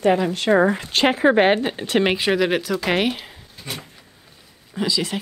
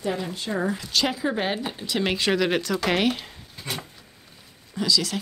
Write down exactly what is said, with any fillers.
that, I'm sure. Check her bed to make sure that it's okay. She's like,